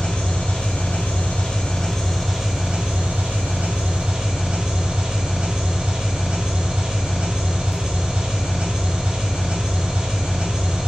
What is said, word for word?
(no speech)